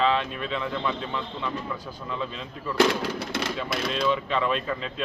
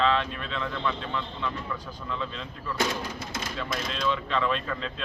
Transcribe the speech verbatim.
या निवेदनाच्या माध्यमातून आम्ही प्रशासनाला विनंती करतो की त्या महिलेवर कारवाई करण्यात यावी.